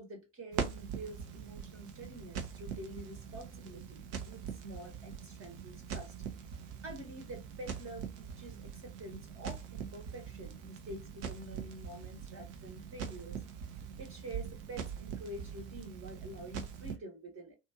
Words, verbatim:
that caring builds emotional steadiness through daily responsibility with small acts strengthens trust. I believe that pet love teaches acceptance of imperfection. Mistakes become learning moments rather than failures. It shares the pets encourage routine while allowing freedom within it.